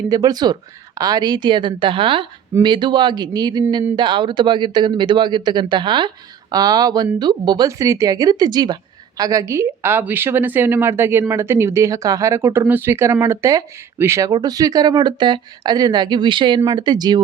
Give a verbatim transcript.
ಹಿಂದೆ ಬಳಸೋರು. ಆ ರೀತಿಯಾದಂತಹ ಮೆದುವಾಗಿ ನೀರಿನಿಂದ ಆವೃತವಾಗಿರ್ತಕ್ಕಂಥ ಮೆದುವಾಗಿರ್ತಕ್ಕಂತಹ ಆ ಒಂದು ಬಬಲ್ಸ್ ರೀತಿಯಾಗಿರುತ್ತೆ ಜೀವ. ಹಾಗಾಗಿ ಆ ವಿಷವನ್ನು ಸೇವನೆ ಮಾಡಿದಾಗ ಏನು ಮಾಡುತ್ತೆ, ನೀವು ದೇಹಕ್ಕೆ ಆಹಾರ ಕೊಟ್ಟರು ಸ್ವೀಕಾರ ಮಾಡುತ್ತೆ, ವಿಷ ಕೊಟ್ಟರು ಸ್ವೀಕಾರ ಮಾಡುತ್ತೆ. ಅದರಿಂದಾಗಿ ವಿಷ ಏನು ಮಾಡುತ್ತೆ, ಜೀವ